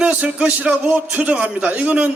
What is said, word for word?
됐을 것이라고 추정합니다. 이거는